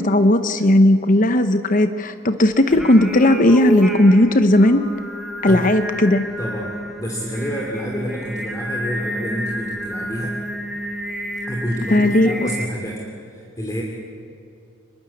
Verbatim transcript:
متتعوّضش يعني كلّها ذكريات. طب تفتكر كنت بتلعب إيه على الكمبيوتر زمان؟ ألعاب كده؟ طبعًا، بس غالبًا الألعاب اللي أنا كنت بالعبها غير الألعاب اللي أنتِ كنتِ بتلعبيها، أنا كنت آآ باخد فيها ليه؟ أصلًا أجازة، اللي هي